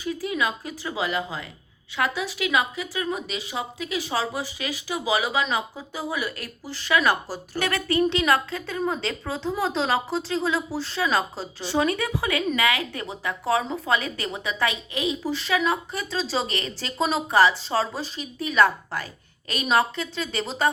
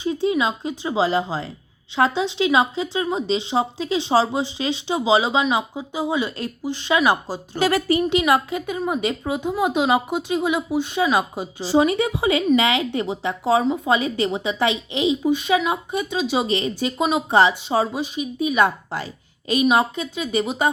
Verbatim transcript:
সিদ্ধি নক্ষত্র বলা হয়। সাতাশটি নক্ষত্রের মধ্যে সবথেকে সর্বশ্রেষ্ঠ বলবান নক্ষত্র হলো এই পুষ্যা নক্ষত্র। তবে তিনটি নক্ষত্রের মধ্যে প্রথমত নক্ষত্রই হলো পুষ্যা নক্ষত্র। শনিদেব হলেন ন্যায়ের দেবতা, কর্মফলের দেবতা, তাই এই পুষ্যা নক্ষত্র যোগে যে কোনো কাজ সর্বসিদ্ধি লাভ পায়। এই নক্ষত্রের দেবতা